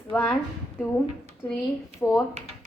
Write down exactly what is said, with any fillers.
one two three four